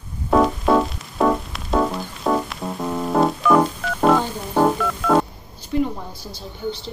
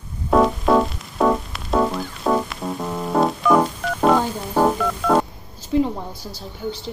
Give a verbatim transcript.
Hi guys, again. It's been a while since I posted.